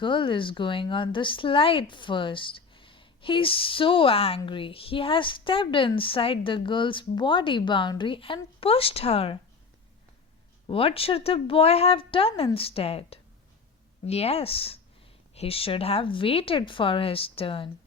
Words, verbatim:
girl is going on the slide first. He's so angry. He has stepped inside the girl's body boundary and pushed her. What should the boy have done instead? Yes, he should have waited for his turn.